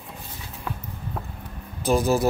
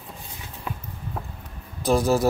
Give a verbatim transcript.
走走走。